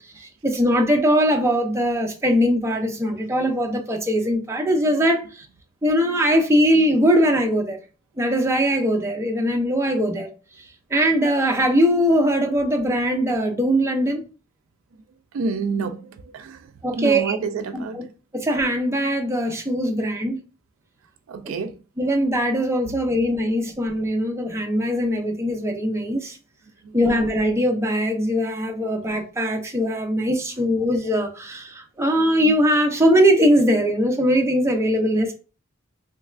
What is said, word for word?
It's not at all about the spending part, it's not at all about the purchasing part. It's just that, you know, I feel good when I go there. That is why I go there. When I'm low, I go there. And uh, have you heard about the brand uh, Dune London? Mm, nope. No, Okay, what is it about? it's a handbag uh, shoes brand. Okay. Even that is also a very nice one. You know, the handbags and everything is very nice. You have variety of bags. You have uh, backpacks. You have nice shoes. Uh, uh, you have so many things there. You know, so many things available. There's